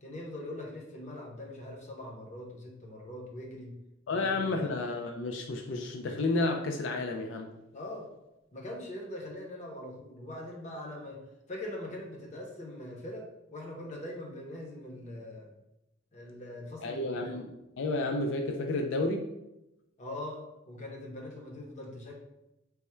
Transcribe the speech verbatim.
كان يفضل يقول لك لف الملعب ده مش عارف سبع مرات وست مرات واجري. اه يا عم احنا مش مش مش داخلين نلعب كاس العالم يا عم. اه، ما كانش يرضى يخلينا نلعب على طول. وبعدين بقى على ما فاكر لما كانت بتتقسم فرق واحنا كنا دايما بنهزم ال- ال- الفصل اللي ايوه يا قدام. عم، ايوه يا عم، فاكر فاكر الدوري. اه، وكانت البنات لما تفضل تشجع